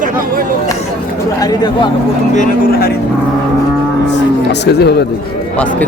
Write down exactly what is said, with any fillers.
পাঁচ কেজি হবে পাঁচ কেজি